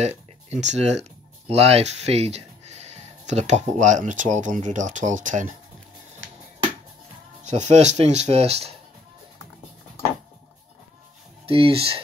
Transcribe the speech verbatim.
into the live feed for the pop-up light on the twelve hundred or twelve ten. So first things first, these